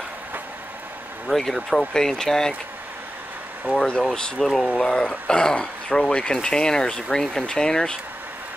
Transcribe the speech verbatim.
regular propane tank, or those little uh, throwaway containers, the green containers.